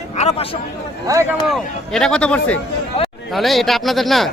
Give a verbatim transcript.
এটা কত পড়ছে তাহলে? এটা আপনাদের না?